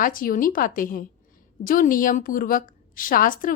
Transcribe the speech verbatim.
पांच योनि पाते हैं जो नियम पूर्वक शास्त्र